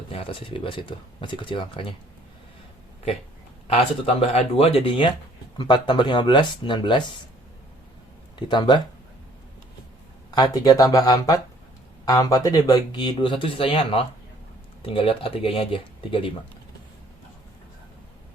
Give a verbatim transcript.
Ternyata sih bebas itu, masih kecil angkanya. Oke, A satu tambah A dua jadinya empat tambah lima belas, sembilan belas. Ditambah A tiga tambah A empat. A empat nya dibagi dua puluh satu, sisanya nol. Tinggal lihat A tiga nya aja, tiga puluh lima.